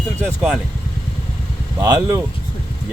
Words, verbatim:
చేసుకోవాలి. వాళ్ళు